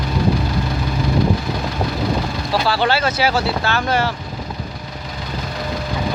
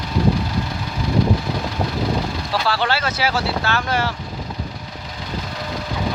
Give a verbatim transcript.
ก็ฝากกดไลค์กดแชร์กดติดตามด้วยครับ